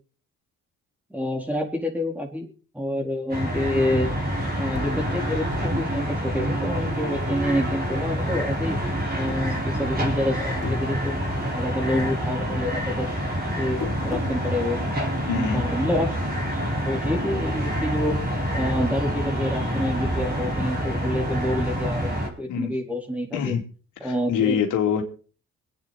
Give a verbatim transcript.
अ, शराब पीते थे वो काफ़ी और उनके अ, जो बच्चे थे वो काफ़ी उस टाइम पर छोटे थे, तो उनके बच्चे ने एक दिन बोला उनको ऐसे ही अ, कि कभी-कभी ज़रा धीरे-धीरे से ज़्यादातर लोग उठा रहे हैं ज़्यादातर कि शराब कम पड़े हुए इंसान को मतलब आप सोचिए कि इसकी जो अ, दारू पी करके रास्ते में गिर गया हो कहीं तो लेके लोग लेके आ रहे हैं, उसको इतना हुँ, भी होश नहीं था कि हुँ। अ, जी, ये कि तो